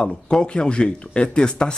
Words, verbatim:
Qual que é o jeito? É testar